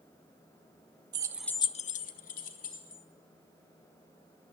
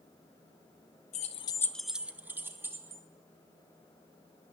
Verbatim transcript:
(no speech)